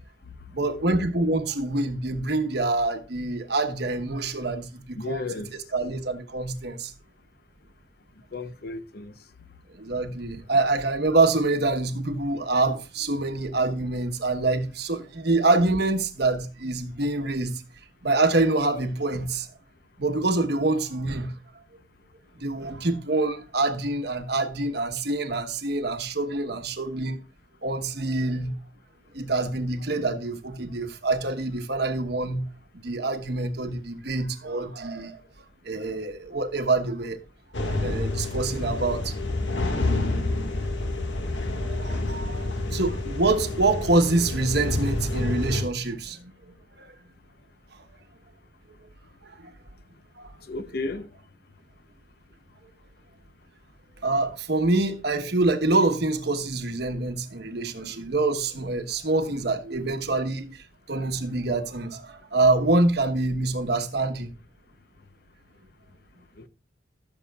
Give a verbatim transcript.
But when people want to win, they bring their they add their emotion, and it becomes it Yes, escalates and becomes tense. become very things. Exactly. I, I can remember so many times in school people have so many arguments, and like so the arguments that is being raised might actually not have a point. But because of they want to win, they will keep on adding and adding and saying and saying and struggling and struggling until it has been declared that they've okay they've actually they finally won the argument or the debate or the uh, whatever they were uh, discussing about. So what what causes resentment in relationships? So okay, Uh, for me, I feel like a lot of things causes resentment in relationship. Those small, uh, small things that eventually turn into bigger things. Uh, one can be misunderstanding.